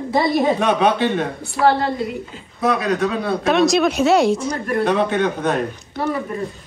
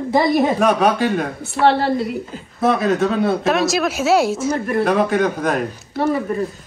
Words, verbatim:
داليا لا باقي لا صلاه على النبي باقي لا دابا دابا نجيبو الحدايد لا باقي لا الحدايد لا مبروك